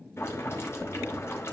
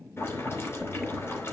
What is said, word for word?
(no speech)